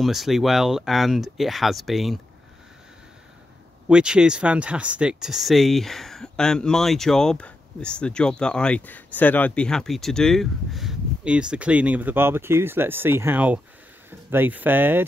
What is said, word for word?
enormously well, and it has been, which is fantastic to see. Um, my job, this is the job that I said I'd be happy to do, is the cleaning of the barbecues. Let's see how they fared.